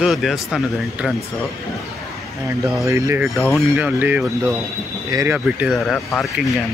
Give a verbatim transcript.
ಇದು ದೇವಸ್ಥಾನದ entrance and ಇಲ್ಲಿ ಡೌನ್ಗೆ ಅಲ್ಲಿ ಒಂದು ಏರಿಯಾ ಬಿಟ್ಟಿದ್ದಾರೆ ಪಾರ್ಕಿಂಗ್.